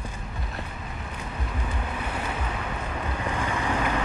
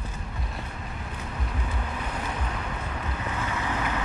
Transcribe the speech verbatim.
(no speech)